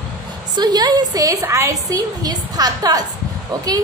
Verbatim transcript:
So here he says, I had seen his tatas. Okay,